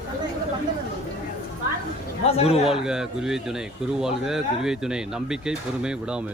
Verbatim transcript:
குரு வாழ்க குருவே துணை, குரு வாழ்க குருவே துணை, நம்பிக்கை பொறுமை விடாமை.